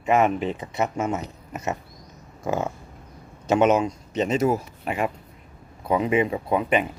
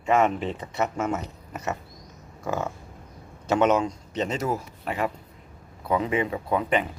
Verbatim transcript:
ก้านเบรกกับคัทมาใหม่นะครับก็จะมาลองเปลี่ยนให้ดูนะครับของเดิมกับของแต่ง